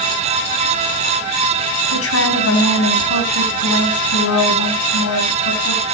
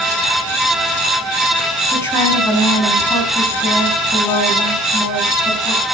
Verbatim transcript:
The trend of banana pockets led to Robert's more successful